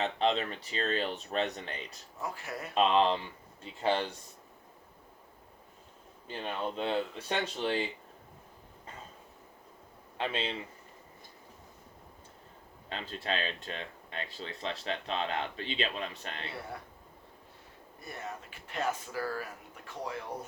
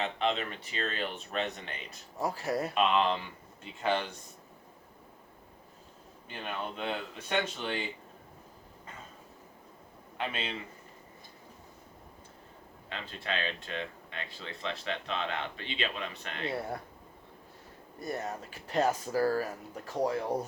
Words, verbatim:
that other materials resonate. Okay. Um, because, you know, the essentially, I mean, I'm too tired to actually flesh that thought out, but you get what I'm saying. Yeah. Yeah, the capacitor and the coil